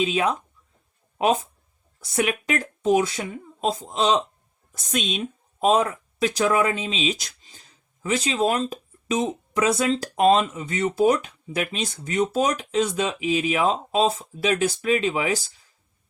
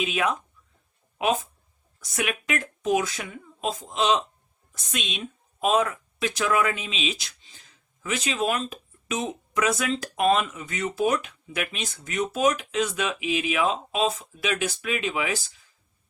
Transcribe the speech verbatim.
area of selected portion of a scene or picture or an image which we want to present on viewport. That means viewport is the area of the display device